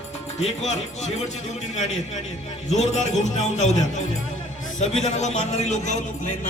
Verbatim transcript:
एक वर शेवटची दोन तीन गाणी आहेत, जोरदार घोषणा होऊन जाऊ द्या. संविधानाला मानणारी लोक